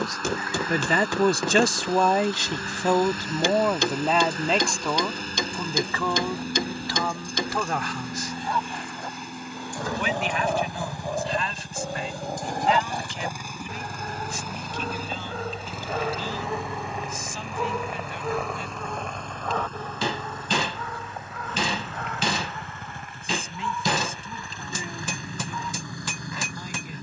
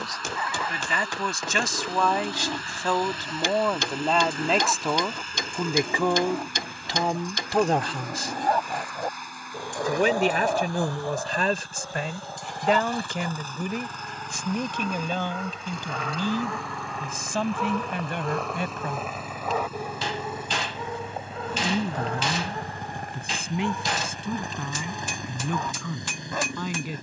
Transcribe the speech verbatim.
But that was just why she thought more of the lad next door, whom they called Tom Totherhouse. When the afternoon was half spent, down came the goody, sneaking along into the mead with something under her apron. Meanwhile, the smith stood by and looked on, eyeing it